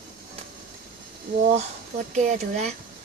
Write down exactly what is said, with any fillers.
哇，屈機啊條靚！